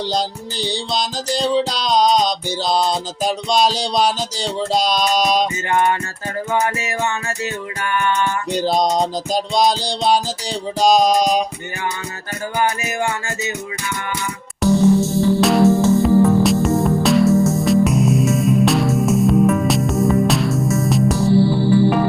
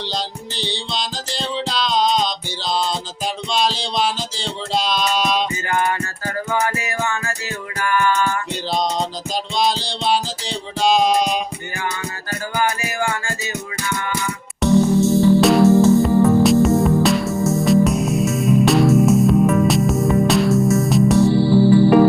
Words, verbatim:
లన్నీ వానదేవుడా బిరాన తడవాలే వానదేవుడా బిరాన తడవాలే వానదేవుడా బిరాన తడవాలే వానదేవుడా బిరాన తడవాలే వానదేవుడా